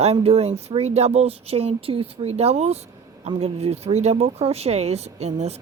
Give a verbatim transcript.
I'm doing three doubles, chain two, three doubles. I'm going to do three double crochets in this